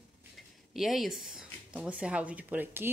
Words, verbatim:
E é isso. Então, vou encerrar o vídeo por aqui.